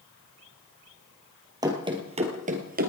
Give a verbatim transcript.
(no speech)